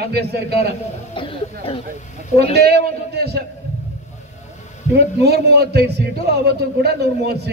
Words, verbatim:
ಕಾಂಗ್ರೆಸ್ ಸರ್ಕಾರ ಒಂದೇ ಒಂದು ಉದ್ದೇಶ, ಇವತ್ತು ನೂರ ಮೂವತ್ತೈದು ಸೀಟು, ಅವತ್ತು ಕೂಡ ನೂರ ಮೂವತ್ತು ಸೀಟು.